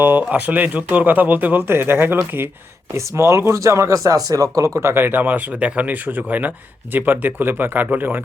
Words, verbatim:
তো আসলে জুতোর কথা বলতে বলতে দেখা গেল কি স্মল গুডস যে আমার কাছে আছে লক্ষ লক্ষ টাকা, এটা আমার আসলে দেখানোর সুযোগ হয় না। জিপার দিয়ে খুলে কার্ড হোল্ডার অনেক